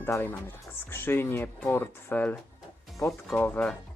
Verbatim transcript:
Dalej mamy tak skrzynię, portfel, podkowę,